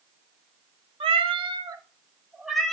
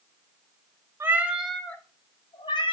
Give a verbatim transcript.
(no speech)